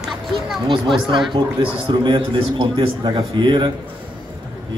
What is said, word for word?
Vamos mostrar um pouco desse instrumento nesse contexto da gafieira.